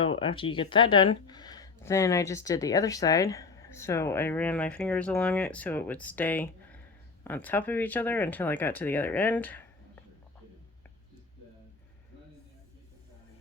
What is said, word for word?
So after you get that done, then I just did the other side. So I ran my fingers along it so it would stay on top of each other until I got to the other end.